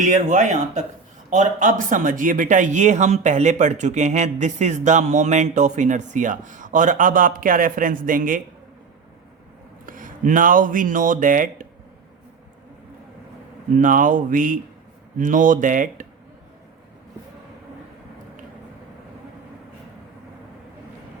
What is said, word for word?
Clear हुआ यहाँ तक? और अब समझिए बेटा, ये हम पहले पढ़ चुके हैं, this is the moment of inertia. और अब आप क्या रेफरेंस देंगे? Now we know that now we know that